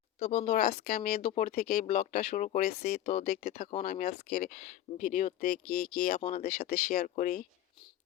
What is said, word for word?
তো বন্ধুরা আজকে আমি দুপুর থেকে এই ব্লগটা শুরু করেছি। তো দেখতে থাকুন আমি আজকের ভিডিওতে কি কি আপনাদের সাথে শেয়ার করি।